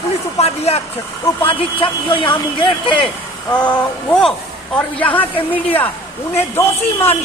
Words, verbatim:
police उपाधीक्षक उपाधीक्षक जो यहाँ मुंगेर थे वो और यहाँ के मीडिया उन्हें दोषी मान